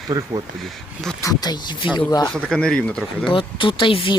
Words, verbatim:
Переход тобі. Бо тут і вілла. А, тут просто така нерівна трохи, так? Бо тут і вілла.